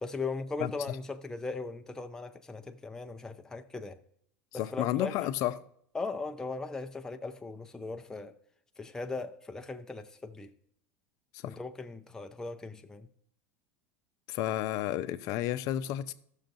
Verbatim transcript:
بس بيبقى مقابل فعلا طبعا صح. شرط جزائي، وان انت تقعد معانا سنتين كمان ومش عارف ايه حاجات كده يعني. بس في صح، ما الأول وفي عندهم حق الاخر، بصراحة. اه اه انت هو الواحد هيصرف عليك ألف ونص دولار في في شهاده في الاخر انت اللي هتستفاد بيها. انت صح. ممكن تاخ- تاخدها وتمشي، فاهم. ف... فهي شهادة بصراحة